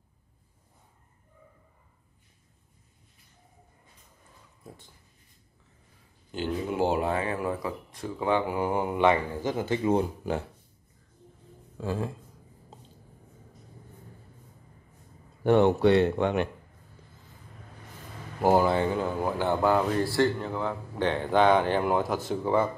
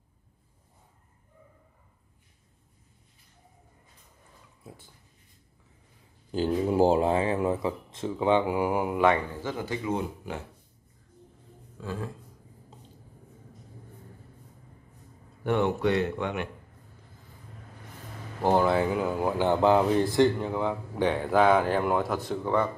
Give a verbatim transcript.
Nhìn những con bò lái em nói thật sự các bác nó lành, rất là thích luôn này. Đấy. Rất là ok các bác này. Bò này cái là gọi là ba V xịn nha các bác. Đẻ ra thì em nói thật sự các bác